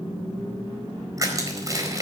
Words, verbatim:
(no speech)